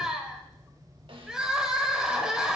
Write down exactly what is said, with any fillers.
(no speech)